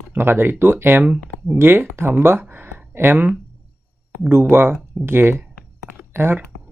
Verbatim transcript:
Maka dari itu M G tambah M dua G R